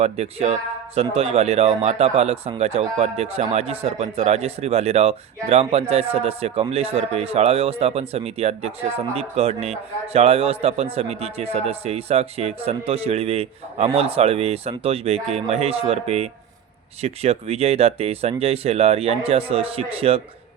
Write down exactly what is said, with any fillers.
अध्यक्ष संतोष भालेराव, माता पालक संघाच्या उपाध्यक्षा माजी सरपंच राजश्री भालेराव, ग्रामपंचायत सदस्य कमलेश वरपे, शाळा व्यवस्थापन समिती अध्यक्ष संदीप कहडणे, शाळा व्यवस्थापन समितीचे सदस्य इसाक शेख, संतोष येळवे, अमोल साळवे, संतोष भेके, महेश वरपे, शिक्षक विजय दाते, संजय शेलार यांच्यासह शिक्षक